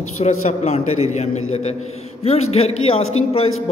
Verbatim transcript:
खूबसूरत सा planter area मिल जाता है। व्यूअर्स घर की आस्किंग प्राइस